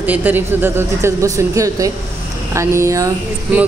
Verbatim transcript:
ते तरी सुद्धा तो तिथंच बसून खेळतोय आणि मग